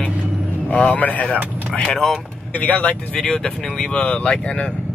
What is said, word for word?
Uh, I'm gonna head out, head home. If you guys like this video, definitely leave a like and a